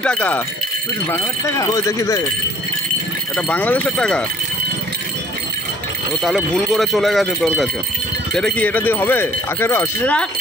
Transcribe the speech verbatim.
টাকা বাংলার টাকা কই দেখি দে, এটা বাংলাদেশের টাকা। ও তাহলে ভুল করে চলে গেছে তোর কাছে। সেটা কি এটা দিয়ে হবে আখের রস?